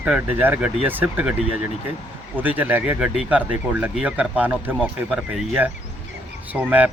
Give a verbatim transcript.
Dzire गड्डी है, Swift गड्डी है जानी कि ਉਹਦੇ 'ਚ ਲੈ ਗਿਆ। ਗੱਡੀ ਘਰ ਦੇ ਕੋਲ ਲੱਗੀ ਆ, ਕਿਰਪਾਨ ਉੱਥੇ ਮੌਕੇ ਪਰ ਪਈ ਹੈ। ਸੋ ਮੈਂ